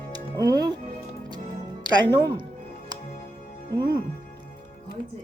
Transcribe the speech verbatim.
อืมไก่นุ่มอืม